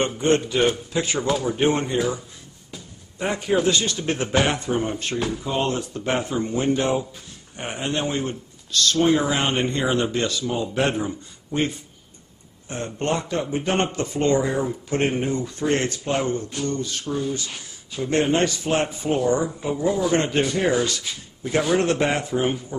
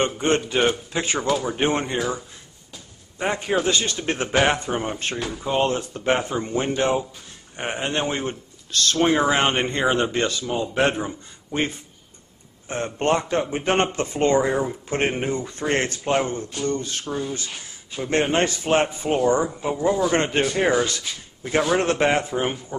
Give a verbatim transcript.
A good uh, picture of what we're doing here. Back here, this used to be the bathroom. I'm sure you recall this, the bathroom window. Uh, and then we would swing around in here and there'd be a small bedroom. We've uh, blocked up, we've done up the floor here. We've put in new three eighths plywood with glue, screws. So we've made a nice flat floor. But what we're going to do here is we got rid of the bathroom. We're